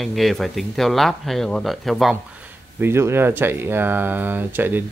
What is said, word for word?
Hành nghề phải tính theo lap hay còn đợi theo vòng. Ví dụ như là chạy uh, chạy đến